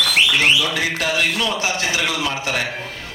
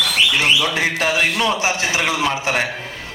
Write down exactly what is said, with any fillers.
ಇದೊಂದು ದೊಡ್ಡ ಹಿಟ್ ಆದ್ರೆ ಇನ್ನೂ ಹತ್ತಾರು ಚಿತ್ರಗಳು ಮಾಡ್ತಾರೆ.